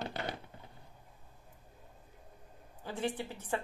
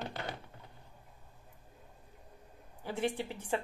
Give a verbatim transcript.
двести пятьдесят